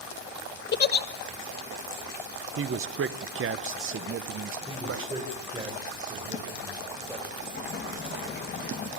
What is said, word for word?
He was quick to catch the significance. He was quick to catch the significance.